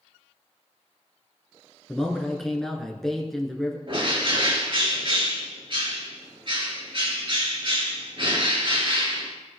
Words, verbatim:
The moment I came out, I bathed in the river.